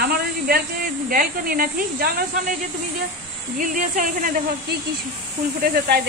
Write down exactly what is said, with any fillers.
আমার ওই ব্যালকনি না ঠিক জানলার সামনে যে তুমি যে গিল দিয়েছো ওইখানে দেখো কি কি ফুল ফুটেছে তাই